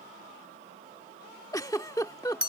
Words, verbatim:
(no speech)